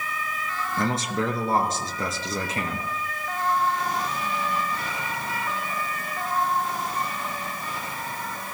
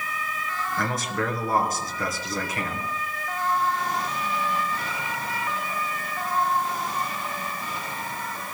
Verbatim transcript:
I must bear the loss as best as I can.